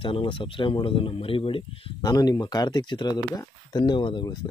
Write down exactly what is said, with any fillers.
ಚಾನಲ್ನ ಸಬ್ಸ್ಕ್ರೈಬ್ ಮಾಡೋದನ್ನು ಮರಿಬೇಡಿ. ನಾನು ನಿಮ್ಮ ಕಾರ್ತಿಕ್ ಚಿತ್ರದುರ್ಗ. ಧನ್ಯವಾದಗಳು ಸ್ನೇಹಿತರೆ.